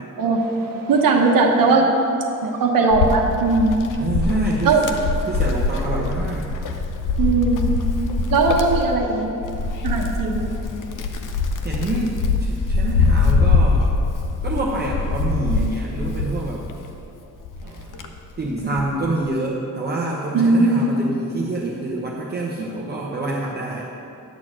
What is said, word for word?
โอ้รู้จักรู้จักแต่ว่าต้องไปลองละอืมใช่แล้วที่เสียงของเขาอร่อยมากอืมแล้วก็มีอะไรอาหารจีนเห็นใช้เท้าก็ก็ทั่วไปอ่ะก็มีอย่างเงี้ยหรือเป็นพวกแบบติ่มซำก็มีเยอะแต่ว่าใช้เท้ามันจะมีที่เที่ยวอีกคือวัดพระแก้วเขียวก็ไปไหว้พระได้